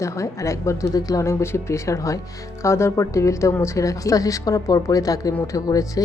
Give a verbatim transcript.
হয়, আর একবার দুধে দিলে অনেক বেশি প্রেশার হয়। খাওয়া দাওয়ার পর টেবিলটাও মুছে রাখি। শেষ করার পর পরে তাকরিম উঠে পড়েছে।